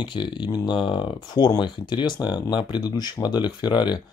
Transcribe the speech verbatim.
Именно форма их интересная. На предыдущих моделях Ferrari